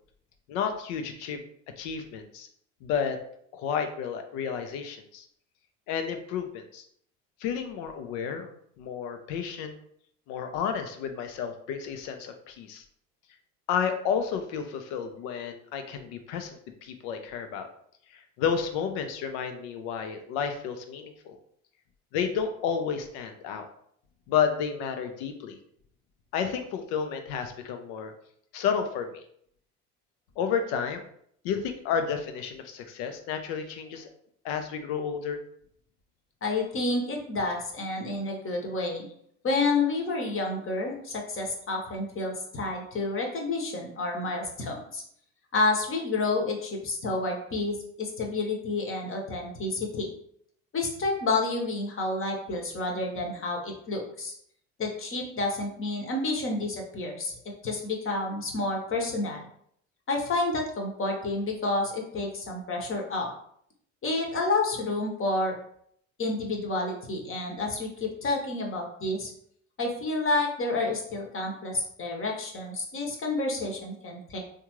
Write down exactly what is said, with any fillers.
Not huge achieve- achievements, but quiet reali- realizations and improvements. Feeling more aware, more patient, more honest with myself brings a sense of peace. I also feel fulfilled when I can be present with people I care about. Those moments remind me why life feels meaningful. They don't always stand out, but they matter deeply. I think fulfillment has become more subtle for me. Over time, do you think our definition of success naturally changes as we grow older? I think it does, and in a good way. When we were younger, success often feels tied to recognition or milestones. As we grow, it shifts toward peace, stability, and authenticity. We start valuing how life feels rather than how it looks. That shift doesn't mean ambition disappears, it just becomes more personal. I find that comforting because it takes some pressure off. It allows room for individuality, and as we keep talking about this, I feel like there are still countless directions this conversation can take.